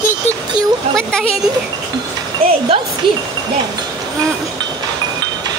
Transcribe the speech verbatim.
Thank you. What the hell? Hey, don't skip. Then. Mm.